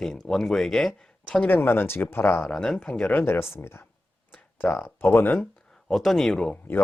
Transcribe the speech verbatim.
대인 원고에게 천이백만 원 지급하라 라는 판결을 내렸습니다. 자, 법원은 어떤 이유로 유학